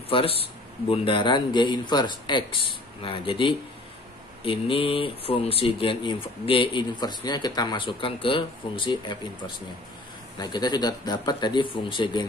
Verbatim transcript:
inverse bundaran G inverse X. Nah, jadi ini fungsi G inverse-nya kita masukkan ke fungsi F inverse-nya. Nah, kita sudah dapat tadi fungsi G